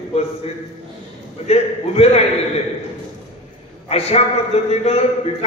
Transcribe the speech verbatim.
उपस्थित म्हणजे उभे राहिलेले अशा पद्धतीनं